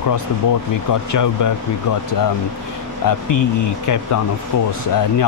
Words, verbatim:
Across the board, we got Joburg, we got um, uh, P E, Cape Town, of course, uh,